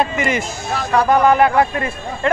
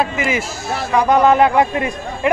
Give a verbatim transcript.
তিরিশ, সাদা লাল এক লাখ তিরিশ।